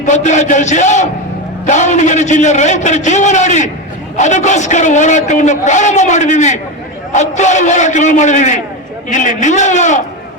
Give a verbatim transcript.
ಪತ್ರ ಜಲಸಿಯ ದಾವಣಗೆರೆ ಜಿಲ್ಲೆ ರೈತರ ಜೀವನಾಡಿ ಅದಕ್ಕೋಸ್ಕರ ಹೋರಾಟವನ್ನು ಪ್ರಾರಂಭ ಮಾಡಿದೀವಿ. ಹತ್ತಾರು ಹೋರಾಟಗಳು ಮಾಡಿದೀವಿ. ಇಲ್ಲಿ ನಿಲ್ಲಲ್ಲ,